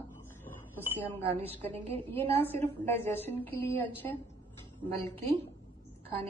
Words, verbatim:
उससे हम गार्निश करेंगे। ये ना सिर्फ डाइजेशन के लिए अच्छा है बल्कि खाने